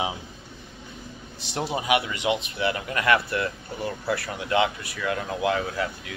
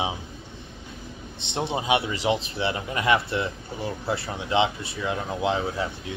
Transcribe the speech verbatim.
Um, still don't have the results for that. I'm going to have to put a little pressure on the doctors here. I don't know why I would have to do